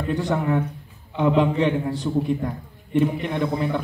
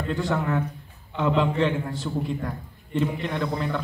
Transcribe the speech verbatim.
itu sangat uh, bangga dengan suku kita. Jadi mungkin ada komentar